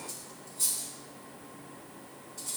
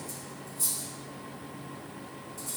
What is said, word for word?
(no speech)